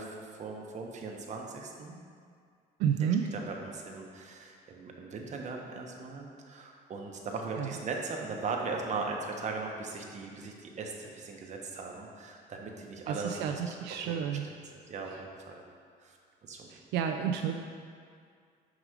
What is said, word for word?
vor vorm vierundzwanzigsten Der Mhm. spielt dann bei uns im im im Wintergarten erst mal. Und da machen wir auch die Ja. Snetzer und dann warten wir erst mal ein, zwei Tage noch, bis sich die bis sich die Äste 'n bisschen gesetzt haben, damit die nicht Das alle ist ja so richtig auf einmal schön. gestreckt sind. Ja, auf jeden Fall. Das ist schon Ja, gut.